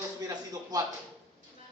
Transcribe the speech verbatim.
hubiera sido cuatro.